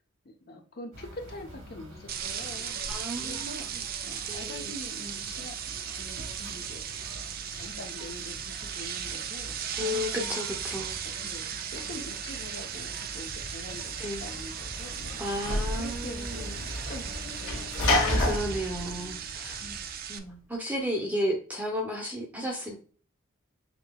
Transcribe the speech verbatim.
그건 피크 타임밖에 못 썼어요. 아, 그래서 아가씨 그러니까 이제 이제 드시고 있는 거고. 음, 그쵸, 그쵸. 조금 일찍 오라고 해서 이제 베란다에 나오는 거고. 아, 아 그러네요. 음. 확실히 이게 작업을 하시, 하셨으니